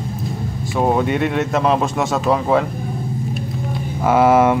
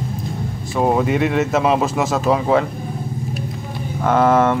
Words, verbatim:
So diri rin ta mga boss no sa tuang kuan. Um